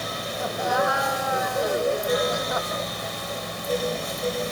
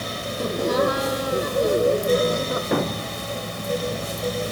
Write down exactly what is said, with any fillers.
(no speech)